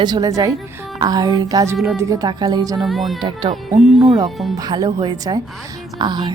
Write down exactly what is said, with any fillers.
চলে যাই। আর গাছগুলোর দিকে তাকালেই যেন মনটা একটা অন্য রকম ভালো হয়ে যায়। আর